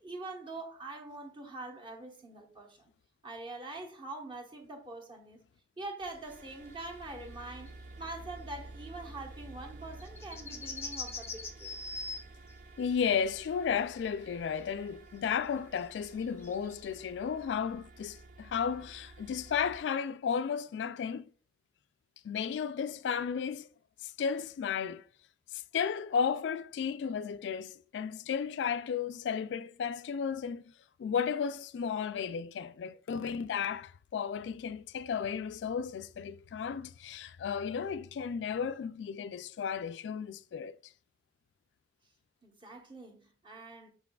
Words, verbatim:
Even though I want to help every single person, I realize how massive the person is. Yet at the same time, I remind myself that even helping one person can be beginning of the big change. Yes, you're absolutely right, and that what touches me the most is you know how this how despite having almost nothing, many of these families still smile, still offer tea to visitors, and still try to celebrate festivals in whatever small way they can, like proving that poverty can take away resources, but it can't, uh, you know, it can never completely destroy the human spirit. Exactly. And